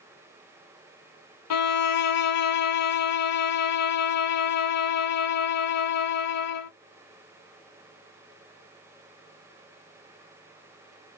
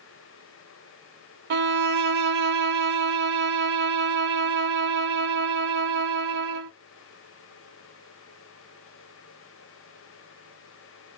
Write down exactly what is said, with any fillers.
(no speech)